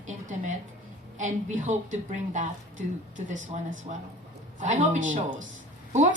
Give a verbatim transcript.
intimate, and we hope to bring that to, to this one as well. So I hope it shows.